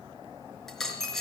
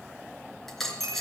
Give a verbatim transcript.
(no speech)